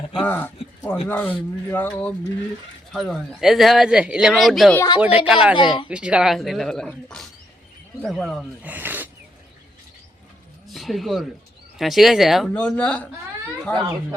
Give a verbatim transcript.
এই যে হয় যে ইলে মা উঠ দাও ওটা কালা আছে মিষ্টি কালা আছে এটা বলা দেখো না শিকর হ্যাঁ শিখাইছে না না